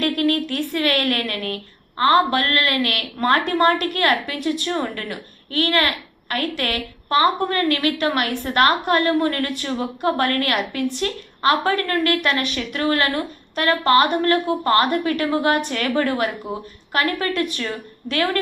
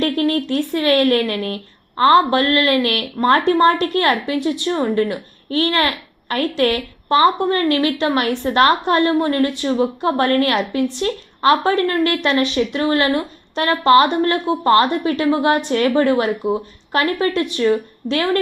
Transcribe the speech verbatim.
ఎన్నిటికిని తీసివేయలేనని ఆ బలులనే మాటి మాటికి అర్పించుచూ ఉండును. ఈయన అయితే పాపముల నిమిత్తమై సదాకాలము నిలుచు ఒక్క బలిని అర్పించి అప్పటి నుండి తన శత్రువులను తన పాదములకు పాదపీఠముగా చేయబడు వరకు కనిపెట్టుచు దేవుని